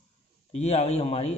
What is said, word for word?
तो ये आ गई हमारी